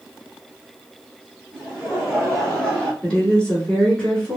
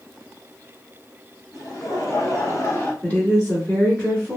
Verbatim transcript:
But it is a very dreadful